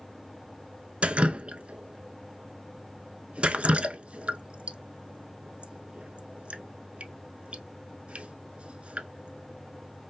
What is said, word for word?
(no speech)